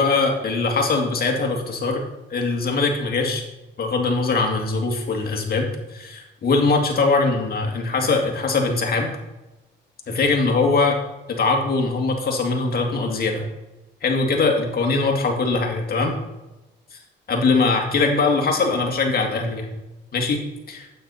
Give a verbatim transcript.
اللي حصل بساعتها باختصار، الزمالك ما جاش بغض النظر عن الظروف والاسباب، والماتش طبعا انحسب اتحسب انسحاب، غير ان هو اتعاقبوا ان هم اتخصم منهم ثلاث نقط زياده. حلو كده، القوانين واضحه وكل حاجه تمام. قبل ما احكي لك بقى اللي حصل، انا بشجع الاهلي يعني. ماشي،